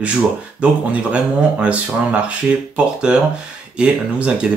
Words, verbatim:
jours. Donc on est vraiment sur un marché porteur et ne vous inquiétez